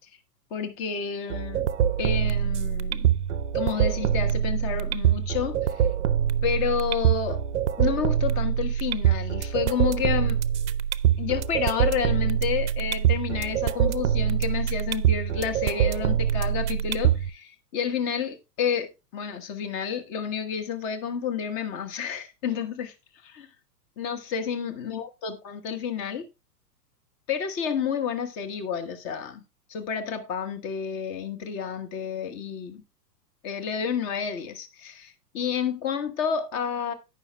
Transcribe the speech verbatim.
porque, em, como decís, te hace pensar mucho, pero no me gustó tanto el final. Fue como que um, yo esperaba realmente eh, terminar esa confusión que me hacía sentir la serie durante cada capítulo, y al final, eh, bueno, su final lo único que hizo fue confundirme más. Entonces, no sé si me gustó tanto el final, pero sí es muy buena serie igual, o sea, súper atrapante, intrigante, y eh, le doy un nueve de diez. Y en cuanto a